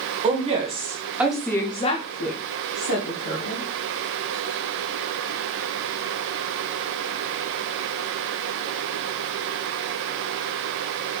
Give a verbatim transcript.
"Oh, yes, I see exactly," said the turtle.